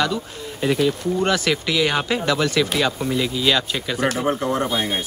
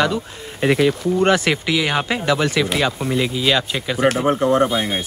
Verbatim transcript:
दूं। ये देखिए ये पूरा सेफ्टी है, यहाँ पे डबल सेफ्टी आपको मिलेगी, ये आप चेक कर सकते हैं। डबल कवर अप आएगा।